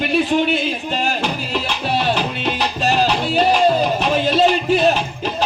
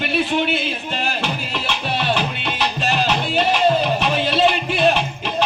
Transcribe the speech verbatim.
பிள்ளி சூடி